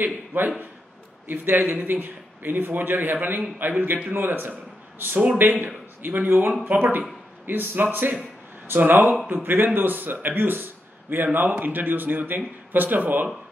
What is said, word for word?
Why? If there is anything, any forgery happening, I will get to know that's happening. So dangerous. Even your own property is not safe. So now, to prevent those uh, abuse, we have now introduced new thing. First of all,